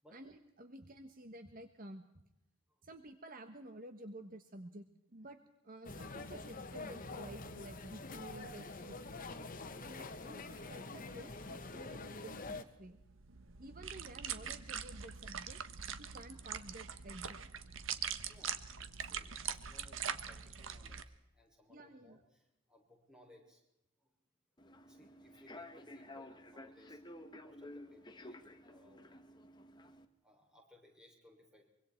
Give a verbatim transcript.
And like uh, we can see that like um, some people have the knowledge about that subject, but uh, some of the students are like like engineering way. Even though they have knowledge about that subject, he can't pass that exam. Yeah, some of them practical knowledge and some of Yeah, them yeah. more uh, book knowledge. See, if we have to be held nowadays after the age, after the age twenty-five,